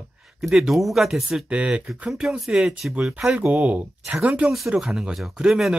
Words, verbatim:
근데 노후가 됐을 때 그 큰 평수의 집을 팔고 작은 평수로 가는 거죠. 그러면은